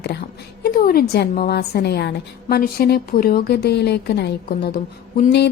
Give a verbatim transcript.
ആഗ്രഹം. ഇത് ഒരു ജന്മവാസനയാണ്. മനുഷ്യനെ പുരോഗതിയിലേക്ക് നയിക്കുന്നതും ഉന്നത